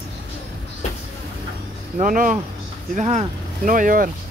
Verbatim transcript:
No, no. Idha. No, your.